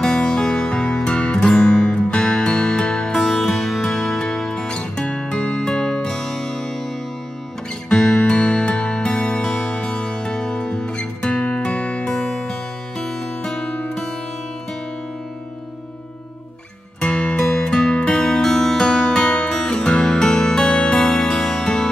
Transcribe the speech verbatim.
(no speech)